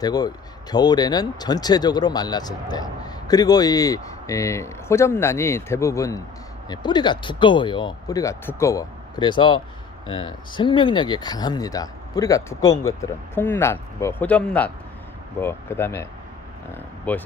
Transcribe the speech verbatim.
되고 겨울에는 전체적으로 말랐을 때, 그리고 이 에, 호접란이 대부분 뿌리가 두꺼워요. 뿌리가 두꺼워. 그래서 에, 생명력이 강합니다. 뿌리가 두꺼운 것들은 폭란, 뭐 호접란, 뭐 그 다음에 어, 뭐